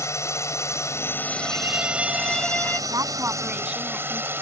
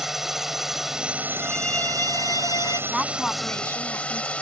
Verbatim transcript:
That cooperation happens